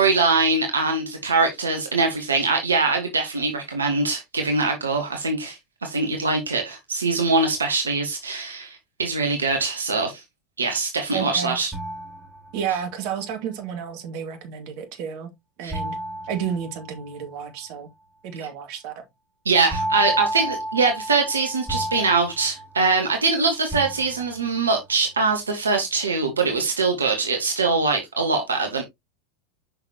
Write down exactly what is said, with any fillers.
storyline and the characters and everything, I, yeah, I would definitely recommend giving that a go. I think I think you'd like it. Season one especially is is really good. So yes, definitely watch that. Yeah, because I was talking to someone else and they recommended it too, and I do need something new to watch, so maybe I'll watch that. Yeah, I, I think that, yeah, the third season's just been out. Um, I didn't love the third season as much as the first two, but it was still good. It's still like a lot better than